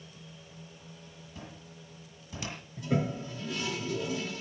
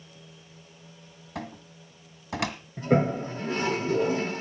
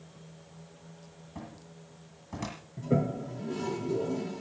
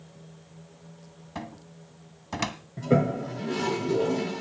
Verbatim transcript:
(no speech)